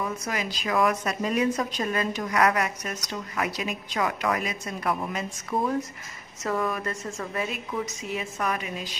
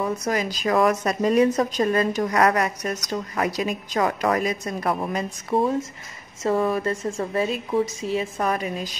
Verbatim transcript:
Also ensures that millions of children to have access to hygienic toilets in government schools. So this is a very good C S R initiative.